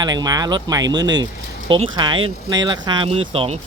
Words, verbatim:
แรงม้ารถใหม่มือหนึ่งผมขายในราคามือสอง